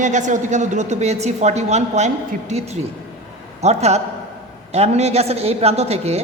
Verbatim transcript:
ammonia গ্যাসের অতিক্রান্ত দূরত্ব পেয়েছি forty one point fifty three, অর্থাৎ অ্যামোনিয়া গ্যাসের এই প্রান্ত থেকে